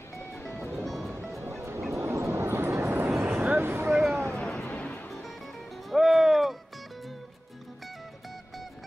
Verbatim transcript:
Gel buraya.